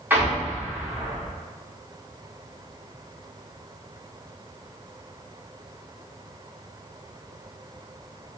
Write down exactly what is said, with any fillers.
(no speech)